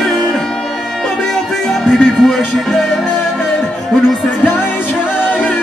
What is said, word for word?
Mommy, I feel happy before she dead. When you say die,